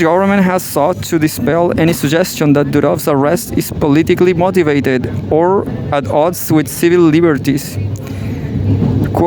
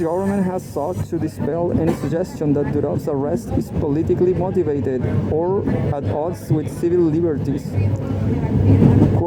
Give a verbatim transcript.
The government has sought to dispel any suggestion that Durov's arrest is politically motivated or at odds with civil liberties.